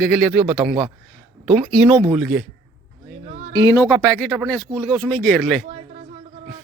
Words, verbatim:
के लिए तो ये बताऊंगा, तुम इनो भूल गए, इनो का पैकेट अपने स्कूल के उसमें ही घेर ले।